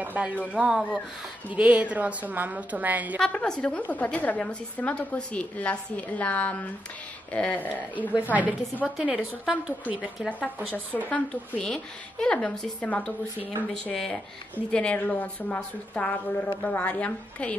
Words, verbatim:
è bello nuovo, di vetro, insomma molto meglio. A proposito, comunque qua dietro abbiamo sistemato così la, la, eh, il wifi, perché si può tenere soltanto qui, perché l'attacco c'è soltanto qui, e l'abbiamo sistemato così invece di tenerlo insomma sul tavolo, roba varia. Carino.